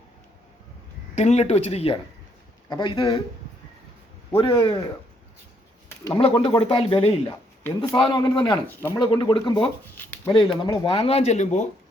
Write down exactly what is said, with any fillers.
ടിന്നിലിട്ട് വെച്ചിരിക്കുകയാണ്. അപ്പോൾ ഇത് ഒരു നമ്മളെ കൊണ്ട് കൊടുത്താൽ വിലയില്ല. എന്ത് സാധനം അങ്ങനെ തന്നെയാണ്. നമ്മളെ കൊണ്ട് കൊടുക്കുമ്പോൾ വിലയില്ല. നമ്മൾ വാങ്ങാൻ ചെല്ലുമ്പോൾ